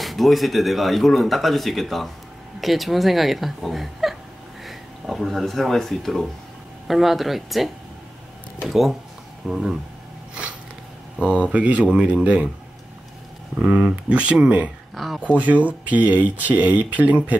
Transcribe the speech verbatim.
누워있을 때 내가 이걸로는 닦아줄 수 있겠다. 오케이, 좋은 생각이다. 어. 앞으로 자주 사용할 수 있도록. 얼마나 들어있지? 이거? 이거는 어 백이십오 밀리리터인데 음 육십 밀리리터 아. 코슈 비에이치에이 필링 패드.